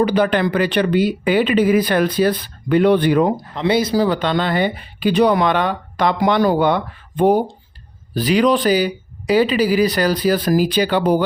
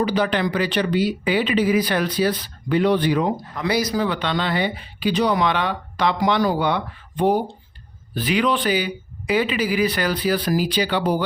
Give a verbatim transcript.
Put the temperature B eight degree Celsius below zero. हमें इसमें बताना है कि जो हमारा तापमान होगा वो ज़ीरो से एट डिग्री सेल्सियस नीचे कब होगा।